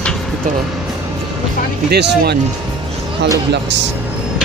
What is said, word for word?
Ito, this one, hollow blocks.